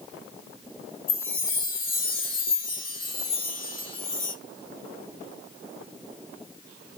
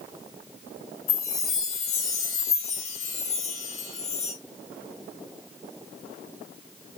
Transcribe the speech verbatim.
(no speech)